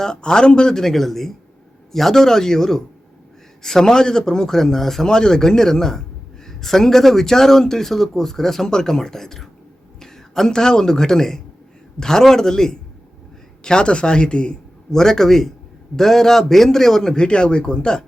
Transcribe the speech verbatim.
ಆರಂಭದ ದಿನಗಳಲ್ಲಿ ಯಾದವರಾಜಿಯವರು ಸಮಾಜದ ಪ್ರಮುಖರನ್ನು, ಸಮಾಜದ ಗಣ್ಯರನ್ನು ಸಂಘದ ವಿಚಾರವನ್ನು ತಿಳಿಸೋದಕ್ಕೋಸ್ಕರ ಸಂಪರ್ಕ ಮಾಡ್ತಾಯಿದ್ರು. ಅಂತಹ ಒಂದು ಘಟನೆ ಧಾರವಾಡದಲ್ಲಿ ಖ್ಯಾತ ಸಾಹಿತಿ, ವರಕವಿ ದ ರಾ ಬೇಂದ್ರೆಯವರನ್ನು ಭೇಟಿಯಾಗಬೇಕು ಅಂತ